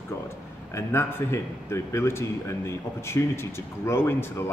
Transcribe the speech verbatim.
God. And that for him, the ability and the opportunity to grow into the